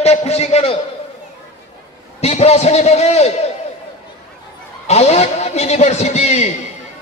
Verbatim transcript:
खुशी करो ती प्रासनी बगे अलग यूनिवर्सिटी